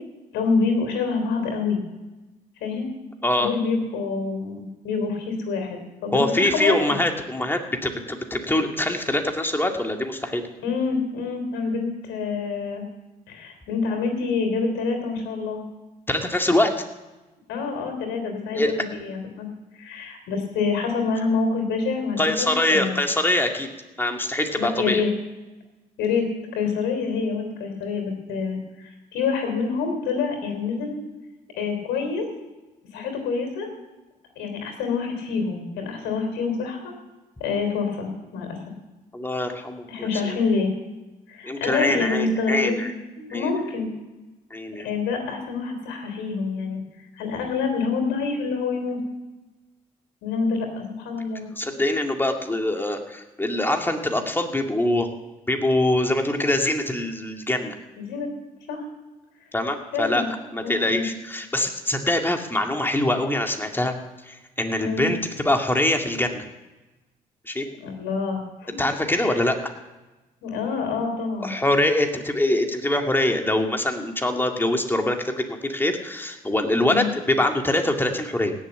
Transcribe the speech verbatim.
هُم بيبقوا شبه بعض أوي، فاهم؟ دول آه. بيبقوا بيبقوا في كيس واحد، هو في في فبصراحة امهات امهات بت بت بت بتول- بتخلف ثلاثه في نفس الوقت، ولا دي مستحيل؟ إمم، إمم، أنا بنت بنت عمتي جابت ثلاثة ما شاء الله. ثلاثه في نفس الوقت؟ آه، آه ثلاثة، بس عايزة أقول لك إيه يعني بس حصل معاها موقف بشع بعديها قيصريه كانت قيصريه اكيد، آه مستحيل تبقى لأ يا طبيعي. ريت، يا ريت قيصرية، هي ولد قيصرية، بس في واحد منهم طلع يعني نزل آآ كويس، صحته كويسة، يعني أحسن واحد فيهم، كان أحسن واحد فيهم صحة، آآ اتوفى مع الأسف. الله يرحمه إحنا مش ويحسن عارفين إليه. ليه. يمكن أنا عين اللي عين عين مستغرباه عين ممكن عين آآ عين ده أحسن واحد صحة فيهم يعني، على الأغلب اللي هو الضعيف اللي هو يموت، إنما ده لأ، سبحان الله. صدقيني انه بقى ط- آه، ال- عارفه انت الاطفال بيبقوا بيبقوا زي ما تقول كده زينة الجنة. زينة، صح، فاهمة؟ فلا، فعلًا، ما فعلًا. تقلقيش. بس تصدقي بقى في معلومة حلوة قوي انا سمعتها، ان إمم، البنت بتبقى حورية في الجنة. ماشي؟ الله! انت عارفة كده ولا لا؟ آه، آه طبعًا. حورية، انت بتبقى انت بتبقى حورية لو مثلا ان شاء الله اتجوزت وربنا كتب لك ما فيه الخير. هو ال- إمم. الولد بيبقى عنده ثلاثة وثلاثين حورية.